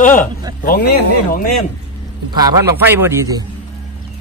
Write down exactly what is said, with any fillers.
เออของเน้นนี่ของเน้นผ่าพันบังไฟพอดีสิ